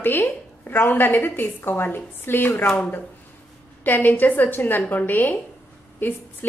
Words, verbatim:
Round అనేది తీసుకోవాలి. Slew round ten inches వచ్చింది అనుకోండి, ఈ